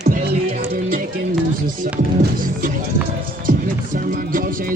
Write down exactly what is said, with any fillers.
Lately I've been making moves with size. Trying to turn my gold chain